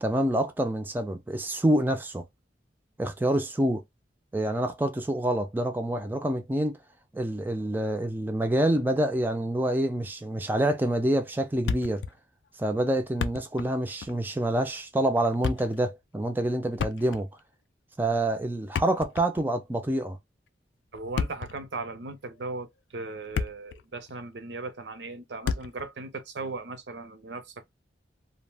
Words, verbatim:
تمام، لاكتر من سبب. السوق نفسه، اختيار السوق، يعني انا اخترت سوق غلط، ده رقم واحد. رقم اتنين، ال- ال- المجال بدأ يعني ان هو ايه، مش مش عليه اعتمادية بشكل كبير. فبدأت إن الناس كلها مش مش ملهاش طلب على المنتج ده، المنتج اللي انت بتقدمه. فالحركة بتاعته بقت بطيئة. طب هو انت حكمت على المنتج دوت آه، مثلا بالنيابة عن ايه؟ انت مثلا جربت ان انت تسوق مثلا لنفسك